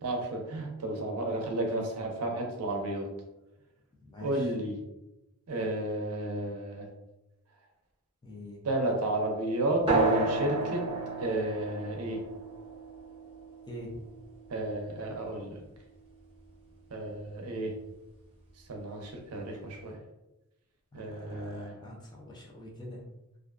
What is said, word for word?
تعرف. طب صعب خليك نفس حاجة في حتة العربيات. قول ماشي. لي آه... ايه؟ تلات عربيات من شركة آه... ايه ايه؟ آه... آه، اقول لك آه... ايه استنى، عشان شركة رخمة شوية. آه... لا تصعبش قوي كده.